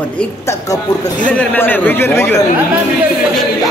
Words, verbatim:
एकता कपूर का